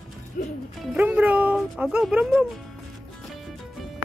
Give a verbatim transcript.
Brum brum. I'll go brum brum.